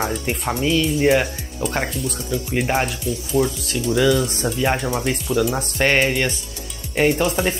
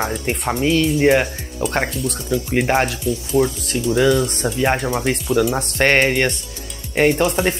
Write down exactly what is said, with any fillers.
Ele tem família, é o cara que busca tranquilidade, conforto, segurança, viaja uma vez por ano nas férias. É, então você está